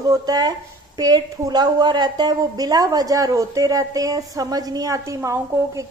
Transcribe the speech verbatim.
होता है, पेट फूला हुआ रहता है, वो बिला वजह रोते रहते हैं। समझ नहीं आती माओं को कि